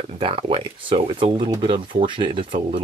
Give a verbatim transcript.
that way. So it's a little bit unfortunate, and it's a little